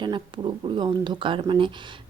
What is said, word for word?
একটা না পুরোপুরি অন্ধকার, মানে